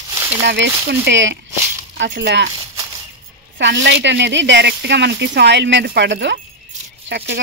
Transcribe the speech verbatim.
ఇలా వేసుకుంటే అసలు సన్లైట్ అనేది డైరెక్ట్గా మనకి సాయిల్ మీద పడదు. చక్కగా